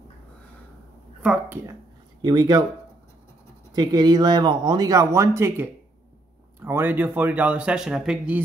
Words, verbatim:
Fuck yeah. Here we go. Ticket eleven. Only got one ticket. I wanted to do a forty dollar session. I picked these